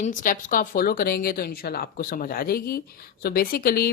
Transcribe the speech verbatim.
इन steps को आप follow करेंगे तो इंशाल्लाह आपको समझ आ जाएगी। So basically